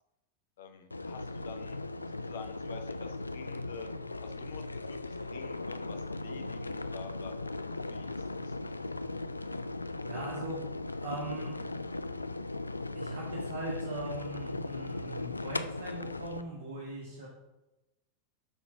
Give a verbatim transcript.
ähm, hast du dann sozusagen zum Beispiel das dringende, also du musst jetzt wirklich dringend irgendwas erledigen oder, oder wie ist das? Ja, also ähm, ich habe jetzt halt ähm, ein, ein Projekt reinbekommen, wo ich